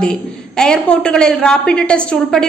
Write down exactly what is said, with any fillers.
എയർപോർട്ടുകളിൽ rapid test ഉൾപ്പെടെ